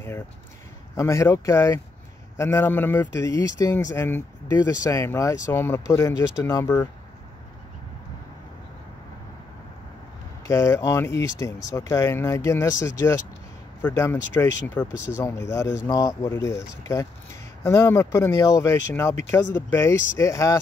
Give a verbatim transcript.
here. I'm gonna hit OK, and then I'm gonna move to the Eastings and do the same, right? So I'm gonna put in just a number, okay, on Eastings, okay? And again, this is just for demonstration purposes only. That is not what it is, okay? And then I'm gonna put in the elevation. Now, because of the base, it has